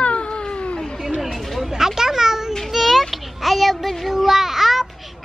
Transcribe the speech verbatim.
I got my dick and I blew up.